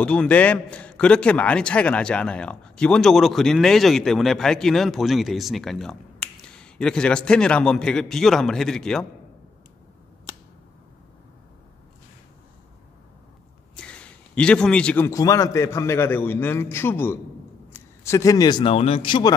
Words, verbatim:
어두운데 그렇게 많이 차이가 나지 않아요. 기본적으로 그린 레이저이기 때문에 밝기는 보정이 되어 있으니까요. 이렇게 제가 스탠리를 한번 비교를 한번 해드릴게요. 이 제품이 지금 구만 원대에 판매가 되고 있는 큐브, 스탠리에서 나오는 큐브라는